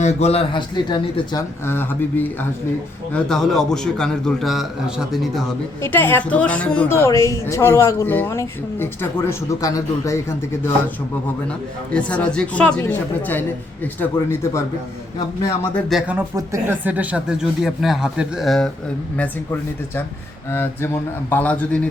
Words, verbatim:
গলার হাসলিটা নিতে চান হাবিবি হাসলি তাহলে অবশ্যই কানের দুলটা সাথে নিতে হবে। এটা এত সুন্দর এই ঝরোয়াগুলো অনেক সুন্দর। এক্সট্রা করে শুধু কানের দুলটাই এখান থেকে দেওয়া সম্ভব হবে না, এছাড়া যে কোনো জিনিস আপনি চাইলে এক্সট্রা করে নিতে পারবেন। আপনি আমাদের দেখানো প্রত্যেকটা সেটের সাথে যদি আপনি হাতের ম্যাচিং করে নিতে চান, যেমন বালা যদি